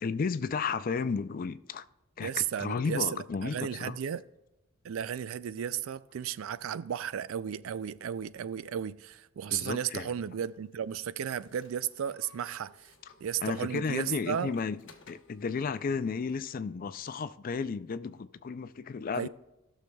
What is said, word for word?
البيز بتاعها فاهم وال... وال- يا كانت اسطى كانت يا رهيبه، اسطى كانت الاغاني مميته بصراحه. الهاديه، الاغاني الهاديه دي يا اسطى بتمشي معاك على البحر قوي قوي قوي قوي قوي. وخاصه يا بالظبط اسطى حلم، يعني. بجد انت لو مش فاكرها بجد يا اسطى اسمعها. يا اسطى انا حلم فاكرها دي يا يا ابني يا ابني، اسطى. ما الدليل على كده ان هي لسه مرسخه في بالي بجد، كنت كل ما افتكر القعده